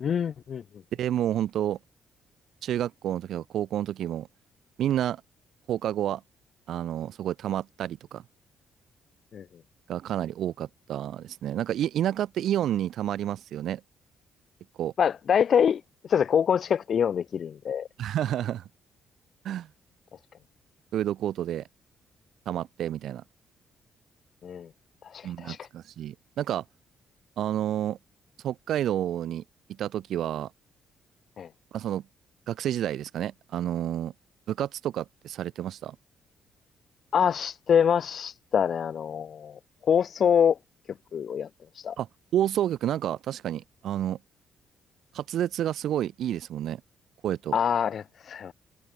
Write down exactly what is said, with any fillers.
うん、うん、うん。で、もう本当、中学校の時とか高校の時も、みんな放課後は、あの、そこで溜まったりとかうんうん。がかなり多かったですね。なんかい、田舎ってイオンに溜まりますよね。結構。まあ、大体、そうですね、高校近くてイオンできるんで、確かに。フードコートで溜まってみたいな。うん。確かに、うん、懐確かに。かしい。なんか、あの、北海道にいた時は、ええ。まあ、その、学生時代ですかね。あの、部活とかってされてました？あ、してましたね。あの、放送局をやってました。あ、放送局なんか確かに、あの、滑舌がすごいいいですもんね。声と。ああ、ありがとうございます。